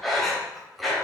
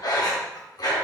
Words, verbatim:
(no speech)